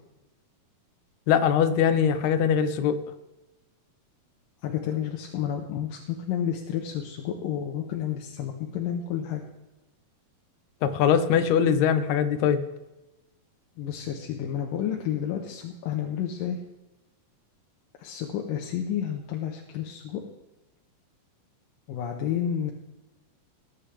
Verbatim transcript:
لا انا قصدي يعني حاجه تانية غير السجق. حاجة تانية غير السجق، ما أنا ممكن ممكن نعمل ستريبس والسجق، وممكن نعمل السمك، ممكن نعمل كل حاجة. طب خلاص ماشي، قول لي ازاي اعمل الحاجات دي طيب. بص يا سيدي، ما أنا بقول لك اللي دلوقتي السجق هنعمله إزاي. السجق يا سيدي هنطلع كيلو السجق، وبعدين